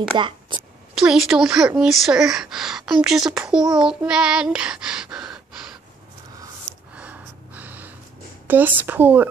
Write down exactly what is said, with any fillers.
that. Please don't hurt me, sir. I'm just a poor old man. This poor